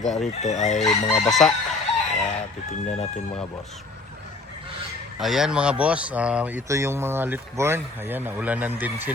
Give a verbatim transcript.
Rito ay mga basa. Kaya titingnan natin mga boss. Ayan mga boss, uh, ito yung mga Litborn. Ayan, naulanan din sila.